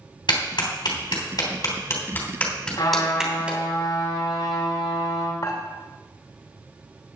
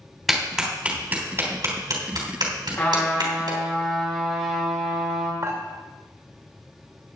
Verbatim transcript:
(no speech)